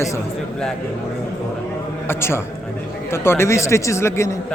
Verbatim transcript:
Sir black. ਅੱਛਾ, ਤਾਂ ਤੁਹਾਡੇ ਵੀ ਸਟਿਚਸ ਲੱਗੇ ਨੇ?